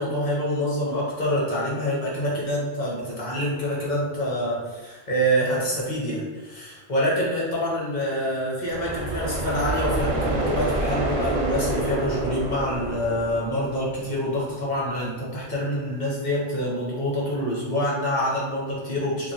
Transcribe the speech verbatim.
الموضوع هيبقى منظم اكتر، التعليم هيبقى كده كده انت بتتعلم، كده كده انت آه، هتستفيد يعني. ولكن طبعا ال- في اماكن فيها استفاده عاليه، وفي اماكن دلوقتي الحال بيبقى الناس اللي فيها مشغولين مع المرضى كتير والضغط. طبعا انت بتحترم ان الناس ديت مضغوطه طول الاسبوع، عندها عدد مرضى كتير وبتشتغل